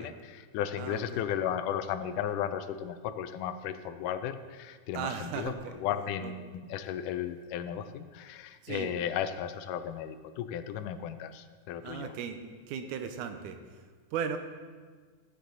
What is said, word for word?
Los ingleses creo que lo, o los americanos lo han resuelto mejor porque se llama Freight Forwarder, tiene ah, más sentido. Okay. Forwarding es el, el, el negocio. Sí. Eh, a, eso, a eso es a lo que me dedico. ¿Tú qué? ¿Tú qué me cuentas? Pero tú ah, qué, qué interesante. Bueno,